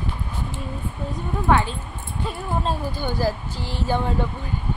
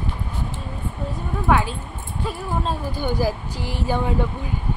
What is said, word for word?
Jeans পরেছি, পুরো বাড়ি থেকে কোনো কোথাও যাচ্ছি এই জামাটা পরে।